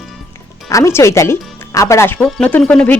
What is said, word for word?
আমি চৈতালি, আবার আসবো নতুন কোনো ভিডিও।